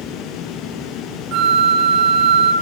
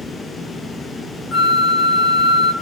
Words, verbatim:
(no speech)